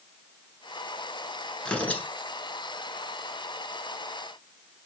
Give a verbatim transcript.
(no speech)